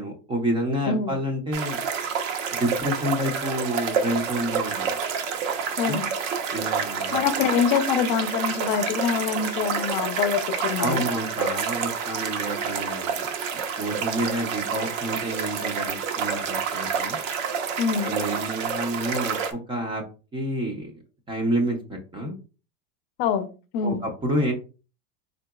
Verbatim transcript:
ఓ విధంగా హ్మ్. చెప్పాలంటే డిప్రెషన్ వైపు వెళ్తుండే గదా! హ్మ్. హ్మ్. ఇలా మరప్పుడు ఏం చేశారు దాంట్లో నుంచి బయటికి రావడానికి ఏమన్నా మార్గాలు వెతుక్కున్నారా? అవునవును. చాలా వెతికానండి అసలు సోషల్ మీడియా డీటాక్స్ అంటే ఏంటో తెలుసుకున్న తర్వాత హ్మ్. మెల్లిమెల్లిగా నేను ఒక్కొక్క యాప్‌కి టైమ్ లిమిట్స్ పెట్టినా. ఓహ్! హ్మ్. ఒకప్పుడు ఏ